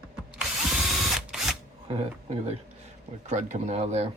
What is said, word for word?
Look at the crud coming out of there.